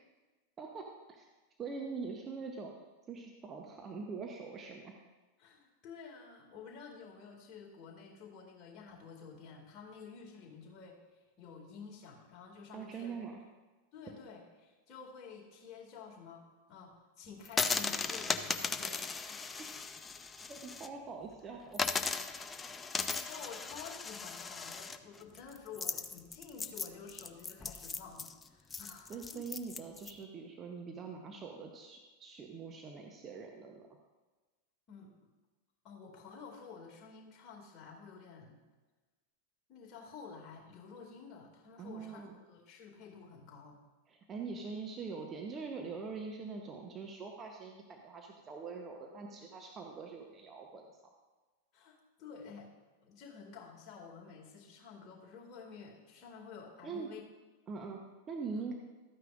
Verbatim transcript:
所以你是那种就是澡堂歌手是吗？对啊，我不知道你有没有去国内住过那个亚朵酒店，他们那个浴室里面就会有音响，然后就上哦，面贴，真的吗？对对，就会贴叫什么啊，请开启你的卫生间这种。超好笑。哦，我超喜欢的，我我当时我一进去我就手机就开始放了。所以，所以你的就是比如说你比较拿手的曲曲目是哪些人的呢？嗯，呃，我朋友说我的声音唱起来会有点那个叫后来刘若英的，他们说我唱这个啊，歌适配度很高。哎，你声音是有点，就是刘若英是那种，就是说话声音，你感觉她是比较温柔的，但其实她唱歌是有点摇滚嗓。对，哎，就很搞笑。我们每次去唱歌，不是会面上面会有 那 M V，嗯嗯，那你应